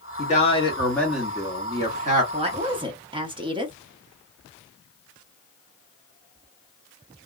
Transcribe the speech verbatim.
He died at Ermenonville, near Paris. What was it? Asked Edith.